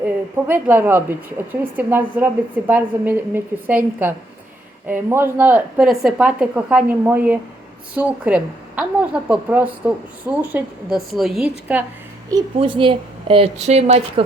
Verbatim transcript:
Повидла робить. Oczywiście в нас зробиться bardzo м'якусенька. Можна пересипати, кохані мої, цукрem, а можна по prostu suszyć do słoiczka i później trzymać.